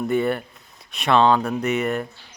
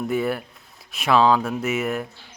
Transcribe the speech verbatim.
ਦਿੰਦੇ ਹੈ, ਛਾਂ ਦਿੰਦੇ ਹੈ,